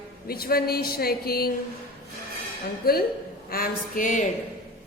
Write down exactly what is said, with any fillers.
Which one is shaking? Uncle, I am scared.